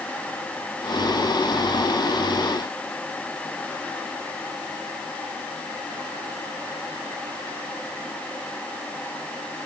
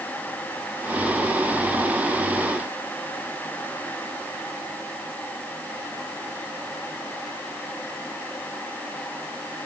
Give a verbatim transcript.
(no speech)